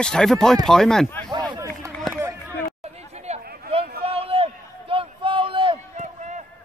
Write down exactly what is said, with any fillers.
It's over by Pie Man. Don't foul him! Don't foul him!